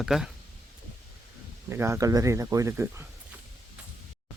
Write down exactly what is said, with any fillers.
அக்கா இன்னைக்கு ஆக்கள் வேற இல்லை கோயிலுக்கு.